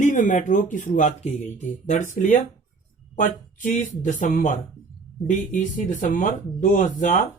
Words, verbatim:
दिल्ली में मेट्रो की शुरुआत की गई थी? That's clear. पच्चीस दिसंबर, डीईसी दिसंबर दो हजार